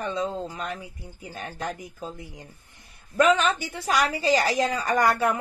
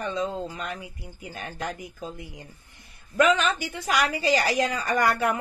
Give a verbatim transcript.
Hello, Mommy Tintin and Daddy Colleen. Brown out dito sa amin, kaya ayan ang alaga mo.